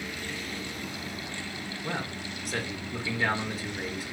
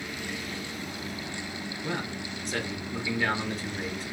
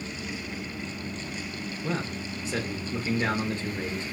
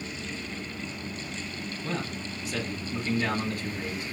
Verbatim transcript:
Well, said he, looking down on the two rings,